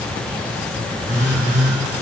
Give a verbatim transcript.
(no speech)